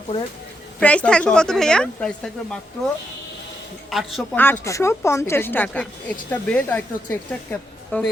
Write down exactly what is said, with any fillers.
Price থাকবে কত ভাইয়া? প্রাইস থাকবে মাত্র আটশো পঞ্চাশ টাকা। এক্সট্রা বেড আর একটা হচ্ছে এক্সট্রা